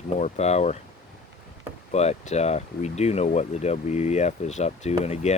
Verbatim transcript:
more power. But uh, we do know what the W E F is up to, and again,